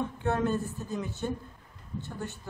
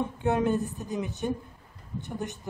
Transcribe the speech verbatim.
görmenizi istediğim için çalıştım.